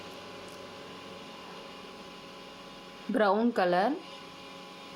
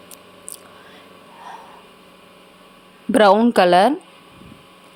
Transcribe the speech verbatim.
brown color,